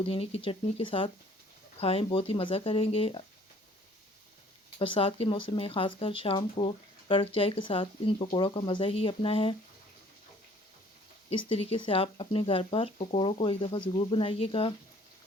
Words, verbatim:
पुदीने की चटनी के साथ खाएं, बहुत ही मज़ा करेंगे। बरसात के मौसम में ख़ासकर शाम को कड़क चाय के साथ इन पकौड़ों का मज़ा ही अपना है। इस तरीके से आप अपने घर पर पकौड़ों को एक दफ़ा ज़रूर बनाइएगा।